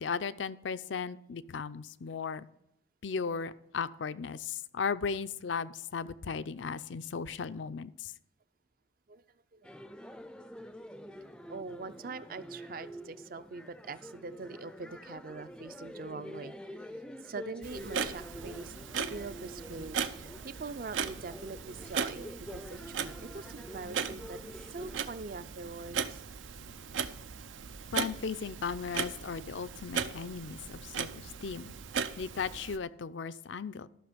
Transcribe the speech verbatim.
The other ten percent becomes more pure awkwardness. Our brains love sabotaging us in social moments. Oh, one time I tried to take selfie but accidentally opened the camera facing the wrong way. Suddenly, my shocked face filled the screen. People around me definitely saw it as a joke. It was embarrassing but so funny afterwards. Front facing cameras are the ultimate enemies of self esteem. They catch you at the worst angle.